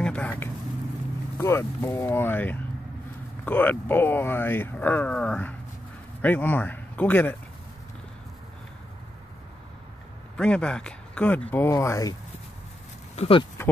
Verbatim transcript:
Bring it back. Good boy. Good boy. Urgh. Ready? One more. Go get it. Bring it back. Good boy. Good boy.